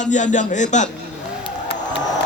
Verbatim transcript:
yang hebat.